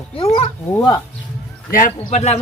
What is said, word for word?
એવું ઓવા યાર પોપટલા